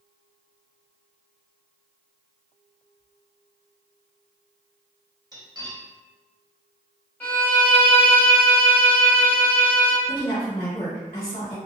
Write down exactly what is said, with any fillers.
Looking out from my work, I saw it.